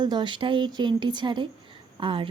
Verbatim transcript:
দশটায় এই ট্রেনটি ছাড়ে আর